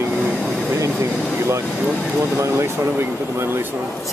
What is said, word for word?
Anything you like. You want, you want the Mona Lisa on it, we can put the Mona Lisa on.